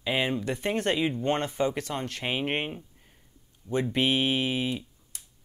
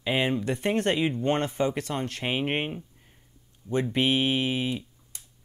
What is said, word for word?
And the things that you'd want to focus on changing would be